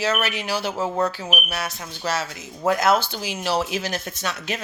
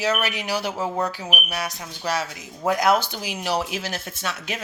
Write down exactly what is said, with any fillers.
We already know that we're working with mass times gravity. What else do we know, even if it's not given?